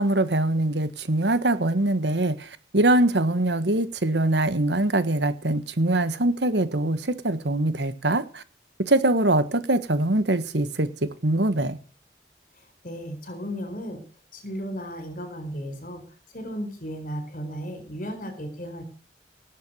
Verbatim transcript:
으로 배우는 게 중요하다고 했는데 이런 적응력이 진로나 인간관계 같은 중요한 선택에도 실제로 도움이 될까? 구체적으로 어떻게 적용될 수 있을지 궁금해. 네, 적응력은 진로나 인간관계에서 새로운 기회나 변화에 유연하게 대응할